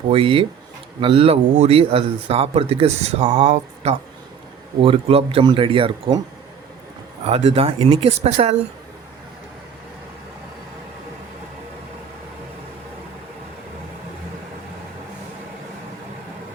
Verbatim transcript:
போய் நல்லா ஊறி அது சாப்பிட்றதுக்கு சாஃப்டாக ஒரு குலாப் ஜாமுன் ரெடியாக இருக்கும். அதுதான் இன்றைக்கி ஸ்பெஷல்.